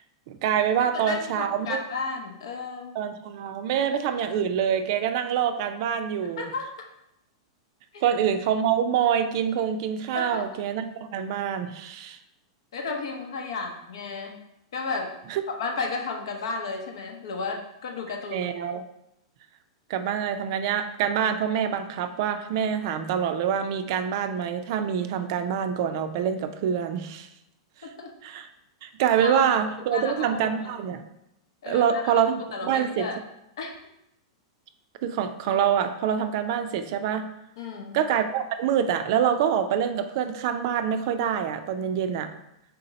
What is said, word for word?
กลายเป็นว่าตอนเช้า แม่ การบ้าน เออ ตอนเช้าแม่ไม่ทำอย่างอื่นเลย แกก็นั่งลอกการบ้านอยู่ คนอื่นเขาเม้าท์มอย กินคงกินข้าว แกนั่งลอกการบ้าน เฮ้ย แต่พิมพ์ขยันไง ก็แบบกลับบ้านไปก็ทำการบ้านเลยใช่ไหม หรือว่าก็ดูการ์ตูแล้น? ว กลับบ้านอะไรทำงานยาก การบ้าน เพราะแม่บังคับว่า แม่ถามตลอดเลยว่า "มีการบ้านไหม? ถ้ามีทำการบ้านก่อนออกไปเล่นกับเพื่อน" กลายเป็นว่า เราต้องทำการบ้านเนี่ย เออ เรา พอเราทแต่ำการบ้เราไานเสร็จ ม่เครียด คือของ ของเราอะ พอเราทำการบ้านเสร็จ ใช่เปล่า อืม ก็กลายเป็นว่ามันมืดอะ แล้วเราก็ออกไปเล่นกับเพื่อนข้างบ้านไม่ค่อยได้อะ ตอนเย็น ๆ น่ะ